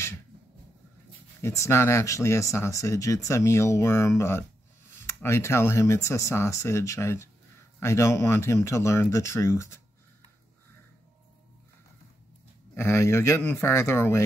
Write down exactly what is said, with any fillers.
It's not actually a sausage, it's a mealworm, but I tell him it's a sausage. I, I don't want him to learn the truth. Uh, you're getting farther away.